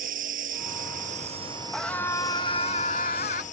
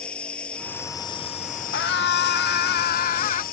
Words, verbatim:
Ah!